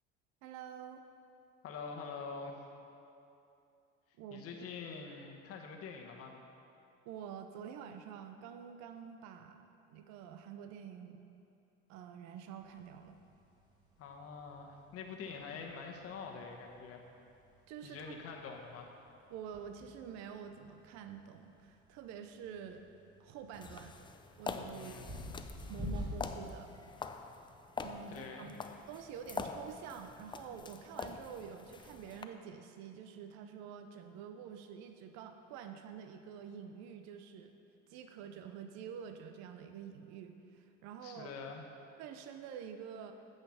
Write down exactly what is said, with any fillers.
Hello，h e l l o h e l l o 你最我近看什么电影了吗？我昨天晚上刚刚把那个韩国电影呃《燃烧》看掉了，啊，那部电影还蛮深奥的诶，感觉。就是特你觉得你看懂了吗？我我其实没有怎么看懂，特别是后半段，我有模模糊糊的，对，东西有点抽象。然后我看完之后有去看别人的解析，就是他说整个故事一直贯贯穿的一个隐喻就是饥渴者和饥饿者这样的一个隐喻，然后是，更深的一个。